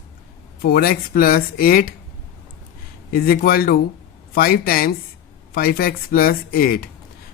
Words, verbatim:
four x plus eight is equal to five times five x plus eight.